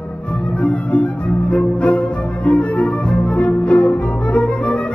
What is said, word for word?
(no speech)